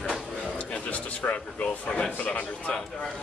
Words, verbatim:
And just describe your goal for the, for the hundredth time.